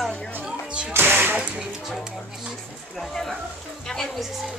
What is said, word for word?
She